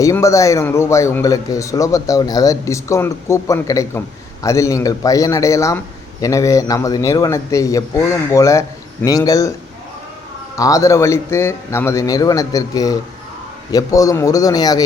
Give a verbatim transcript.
ஐம்பதாயிரம் ரூபாய் உங்களுக்கு சுலபத்தவணை அதாவது டிஸ்கவுண்ட் கூப்பன் கிடைக்கும். அதில் நீங்கள் பயனடையலாம். எனவே நமது நிறுவனத்தை எப்போதும் போல நீங்கள் ஆதரவளித்து நமது நிறுவனத்திற்கு எப்போதும் உறுதுணையாக